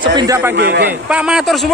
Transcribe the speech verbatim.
Sepindah panggil. Pak matur suwun.